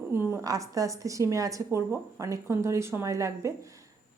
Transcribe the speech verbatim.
আস্তে আস্তে সিমে আছে করব, অনেকক্ষণ ধরেই সময় লাগবে।